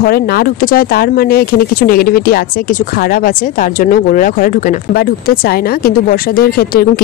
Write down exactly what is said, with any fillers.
ঘরে না ঢুকতে চায় তার মানে এখানে কিছু নেগেটিভিটি আছে, কিছু খারাপ আছে, তার জন্য গরুরা ঘরে ঢুকে না বা ঢুকতে চায় না। কিন্তু বর্ষাদের ক্ষেত্রে এরকম